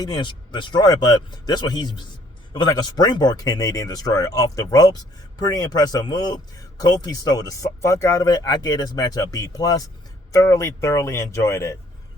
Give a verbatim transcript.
Canadian Destroyer, but this one, he's it was like a springboard Canadian Destroyer off the ropes. Pretty impressive move. Kofi stole the fuck out of it. I gave this match a B plus. Thoroughly, thoroughly enjoyed it.